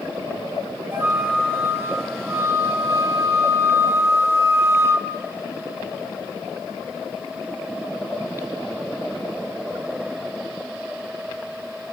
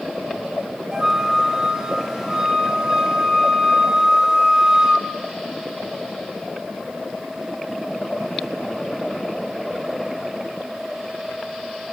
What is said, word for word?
(no speech)